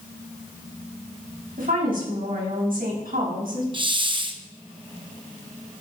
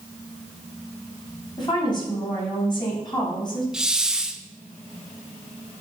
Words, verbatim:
The finest memorial in Saint Paul is the